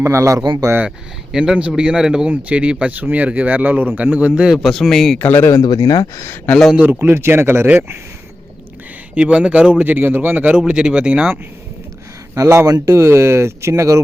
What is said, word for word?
ரொம்ப நல்லாயிருக்கும். இப்போ என்ட்ரன்ஸ் பிடிக்குதுன்னா ரெண்டு பக்கம் செடி பசுமையாக இருக்குது, வேறு லெவலில் வரும். கண்ணுக்கு வந்து பசுமை கலரு வந்து பார்த்திங்கன்னா நல்லா வந்து ஒரு குளிர்ச்சியான கலரு. இப்போ வந்து கருவேப்பிலை செடிக்கு வந்திருக்கோம். அந்த கருவேப்பிலை செடி பார்த்திங்கன்னா நல்லா வந்துட்டு சின்ன கருவேப்பிலை